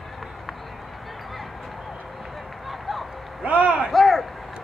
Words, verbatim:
Right! Clear!